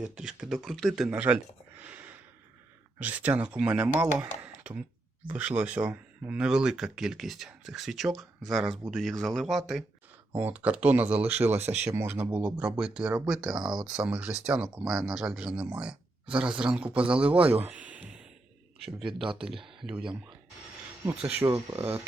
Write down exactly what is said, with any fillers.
Трішки докрутити, на жаль, жестянок у мене мало, тому вийшло ось невелика кількість цих свічок. Зараз буду їх заливати. От, картона залишилося, ще можна було б робити і робити, а от самих жестянок у мене, на жаль, вже немає. Зараз зранку позаливаю, щоб віддати людям. Ну, це що